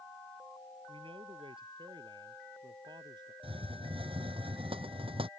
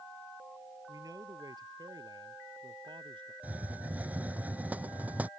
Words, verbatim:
We know the way to Fairyland, where Father's gone.